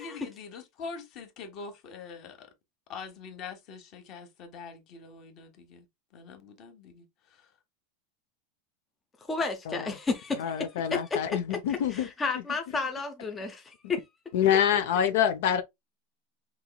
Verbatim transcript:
دیگه دیروز پرسید که گفت آزمین دستش شکسته درگیره و اینا دیگه. منم بودم دیگه. خوبش کرد. حتما صلاح دونستی. نه آیدا بر